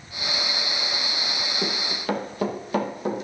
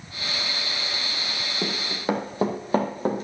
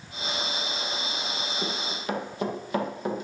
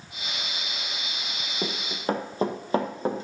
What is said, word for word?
(no speech)